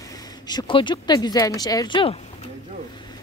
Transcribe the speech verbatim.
Şu kocuk da güzelmiş Erco.